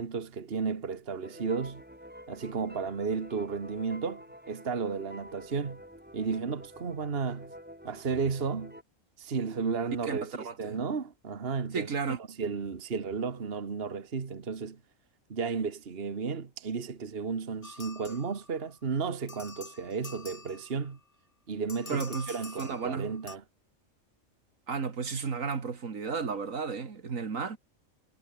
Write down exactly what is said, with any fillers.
que tiene preestablecidos, así como para medir tu rendimiento, está lo de la natación. Y dije, no, pues ¿cómo van a hacer eso si el celular Y no que no te resiste, mate. ¿no? Ajá, Sí, entonces, claro. si el, si el reloj no, no resiste. Entonces ya investigué bien y dice que según son cinco atmósferas, no sé cuánto sea eso de presión y de metros Pero creo pues que eran suena como buena. cuarenta. Ah, no, pues es una gran profundidad, la verdad, ¿eh? En el mar.